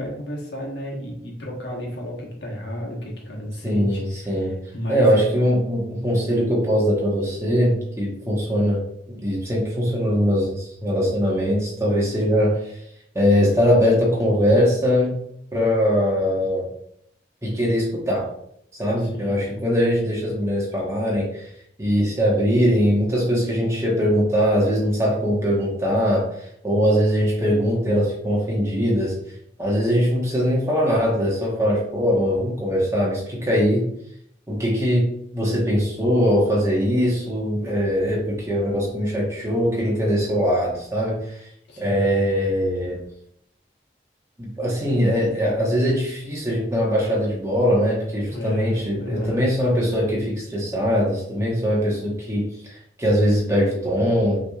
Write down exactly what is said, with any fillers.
vai conversar, né, e, e trocar ali, falar o que que tá errado, o que que cada um sente. Sim, sim. É, eu Mas acho que um, um um conselho que eu posso dar para você, que funciona e sempre funcionou nos meus relacionamentos, talvez seja é, estar aberto à conversa para e querer escutar, sabe? Eu sim, acho que quando a gente deixa as mulheres falarem e se abrirem, muitas coisas que a gente ia perguntar, às vezes não sabe como perguntar, ou às vezes a gente pergunta e elas ficam ofendidas. Às vezes a gente não precisa nem falar nada, é só falar, tipo, ô, amor, vamos conversar, me explica aí o que que você pensou ao fazer isso, é, é porque é um negócio que me chateou, eu queria entender seu lado, sabe? sim, É, assim, é, é- às vezes é difícil a gente dar uma baixada de bola, né? Porque é justamente eu também verdade. sou uma pessoa que fica estressada, também sou uma pessoa que, que às vezes perde o tom.